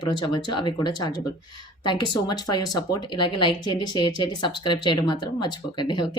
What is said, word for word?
Approach అవ్వచ్చు, అవి కూడా chargeable. Thank you so much for your support. ఇలాగే లైక్ చేయండి, షేర్ చేయండి, సబ్స్క్రైబ్ చేయడం మాత్రం మర్చిపోకండి. ఓకే.